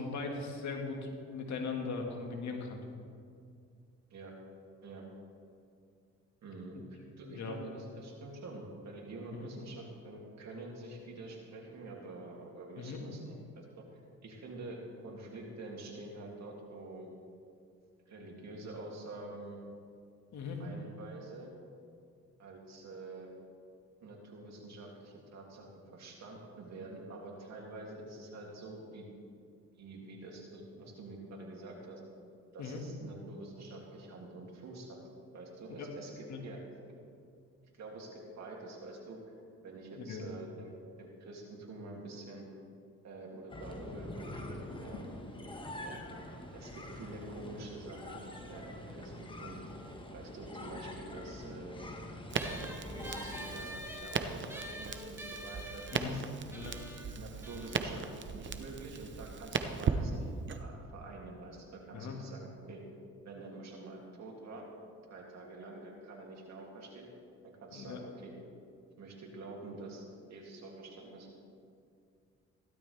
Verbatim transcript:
beides sehr gut miteinander kombinieren kann. Ja, ja. Mhm. Ich Ja. glaube, das, das stimmt schon. Religion und Wissenschaft ähm, können sich widersprechen, aber, aber müssen Mhm. es nicht. Also ich finde, Konflikte entstehen halt dort, wo religiöse Aussagen Mhm. teilweise als äh, naturwissenschaftliche Tatsachen verstanden werden, aber teilweise ist es halt so, wie, wie, wie das, was du mir gerade gesagt hast, dass es Mhm. naturwissenschaftlich Hand und Fuß hat. Weißt du, es, Ja. es gibt Ja. ja, es gibt, ich glaube, es gibt beides, weißt du, wenn ich jetzt Ja. äh, dem, dem Christentum ein bisschen äh, oder darüber überlege, ähm, es gibt viele komische Sachen äh, im Christentum. Weißt du, zum Beispiel, dass äh, Jesus wieder, wieder auferstanden ist und so weiter. Das ist Mhm. naturwissenschaftlich nicht möglich und da kannst du beides nicht äh, vereinen. Weißt du, da kannst du nicht Aha. sagen, okay, wenn der nur schon mal tot war, drei Tage lang, dann kann er nicht mehr auferstehen. Dann kannst du sagen, Ja. okay, ich möchte glauben, dass Jesus auferstanden ist.